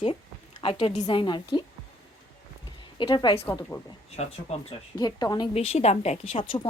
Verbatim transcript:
একটা ডিজাইন আর কি। এটার প্রাইস কত পড়বে? সাতশো পঞ্চাশ। ঘেরটা অনেক বেশি, দামটা একই সাতশো